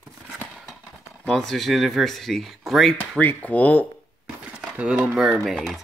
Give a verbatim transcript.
Monsters University. Great prequel. The Little Mermaid.